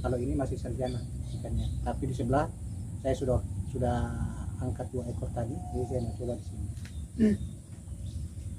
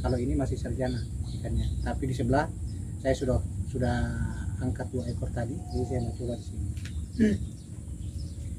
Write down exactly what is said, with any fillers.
Kalau ini masih sarjana ikannya, tapi di sebelah saya sudah sudah angkat dua ekor tadi, jadi saya mau coba di sini.